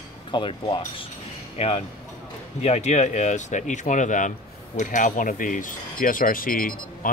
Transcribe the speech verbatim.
colored blocks. And the idea is that each one of them would have one of these D S R C